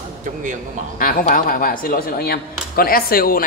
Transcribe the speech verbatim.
Chống nghiêng của mẫu. À không phải không phải không phải, xin lỗi xin lỗi anh em. Con ét xê u này